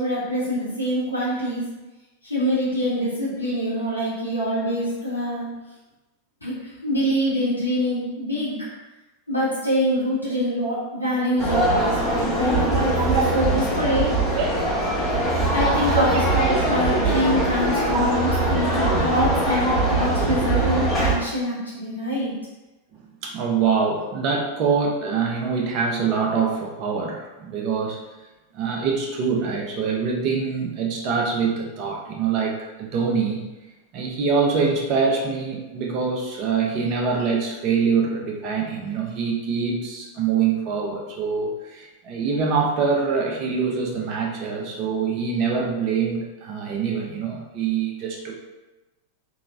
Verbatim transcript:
represent the same qualities, humility and discipline, you know, like he always uh, believed in dreaming big but staying rooted in what values of his own wonderful history. I think also our dream transforms into thoughts and becomes resultant action actually, right? Oh, wow, that quote, uh, you know, it has a lot of power because uh, it's true, right? So everything it starts with a thought, you know, like Dhoni. And he also inspires me because uh, he never lets failure define him. You know, he keeps moving forward. So uh, even after he loses the matches, so he never blamed uh, anyone. You know, he just took